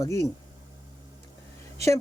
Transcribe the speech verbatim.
maging.